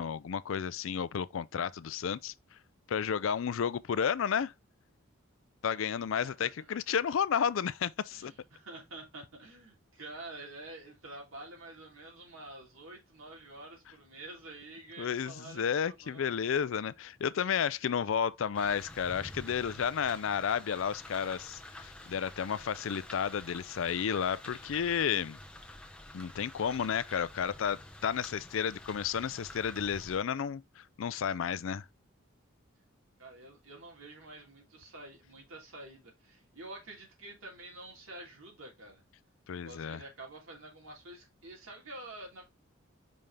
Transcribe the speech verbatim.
alguma coisa assim, ou pelo contrato do Santos, para jogar um jogo por ano, né? Tá ganhando mais até que o Cristiano Ronaldo nessa. Cara, é, ele trabalha mais ou menos umas oito, nove horas por mês aí. Pois é, que beleza, né? Eu também acho que não volta mais, cara. Acho que dele, já na, na Arábia lá os caras deram até uma facilitada dele sair lá, porque não tem como, né, cara? O cara tá, tá nessa esteira, de, começou nessa esteira de lesiona, não, não sai mais, né? Cara, eu, eu não vejo mais muito saí, muita saída. E eu acredito que ele também não se ajuda, cara. Pois é. Ele acaba fazendo algumas coisas. E sabe que eu, na,